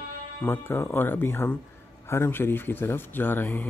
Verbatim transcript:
मक्का और अभी हम हरम शरीफ की तरफ जा रहे हैं।